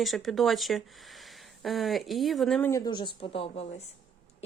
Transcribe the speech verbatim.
під очі. І вони мені дуже сподобались.